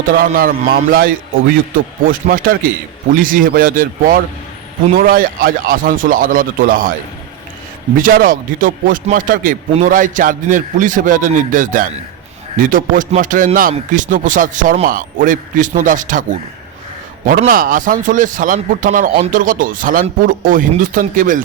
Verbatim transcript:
প্রতারণার মামলায় অভিযুক্ত পোস্টমাস্টারকে পুলিশি হেফাজতের পর পুনরায় আজ আসানসোল আদালতে তোলা হয়। বিচারক ধৃত পোস্টমাস্টারকে পুনরায় চার দিনের পুলিশ হেফাজতের নির্দেশ দেন। ধৃত পোস্টমাস্টারের নাম কৃষ্ণপ্রসাদ শর্মা ওরফ কৃষ্ণদাস ঠাকুর। ঘটনা আসানসোলের সালানপুর থানার অন্তর্গত সালানপুর ও হিন্দুস্তান কেবল